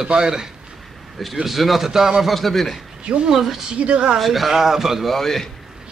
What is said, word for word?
De paarden. Hij stuurde ze natte tamer vast naar binnen. Jongen, wat zie je eruit? Ja, wat wou je?